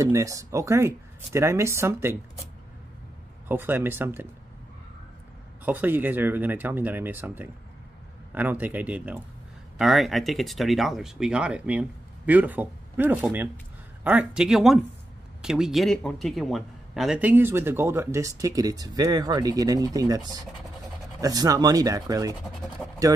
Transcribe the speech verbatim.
Goodness. Okay. Did I miss something? Hopefully I missed something. Hopefully you guys are going to tell me that I missed something. I don't think I did, though. Alright, I think it's thirty dollars. We got it, man. Beautiful. Beautiful, man. Alright, ticket one. Can we get it on ticket one? Now, the thing is with the gold, this ticket, it's very hard to get anything that's, that's not money back, really.